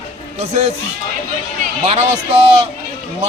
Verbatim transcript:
तसेच बारा वाजता